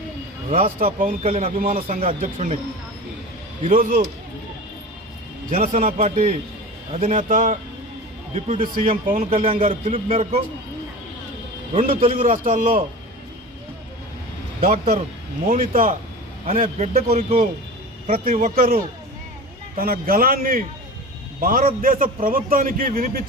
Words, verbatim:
రాష్ట్ర పవన్ కళ్యాణ్ అభిమాన సంఘ అధ్యక్షుడిని. ఈరోజు జనసేన పార్టీ అధినేత డిప్యూటీ సీఎం పవన్ కళ్యాణ్ గారి పిలుపు మేరకు రెండు తెలుగు రాష్ట్రాల్లో డాక్టర్ మౌనిత అనే బిడ్డ కొరకు ప్రతి ఒక్కరూ తన గళాన్ని భారతదేశ ప్రభుత్వానికి వినిపించి